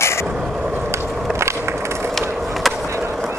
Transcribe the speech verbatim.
(no speech)